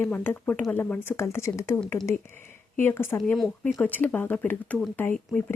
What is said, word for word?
అందకపోవటం వల్ల మనసు కలత చెందుతూ ఉంటుంది. ఈ యొక్క సమయము మీ ఖర్చులు బాగా పెరుగుతూ ఉంటాయి. మీ